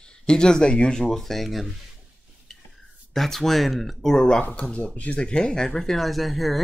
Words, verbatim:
He does that usual thing, and that's when Uraraka comes up and she's like, "Hey, I recognize that hair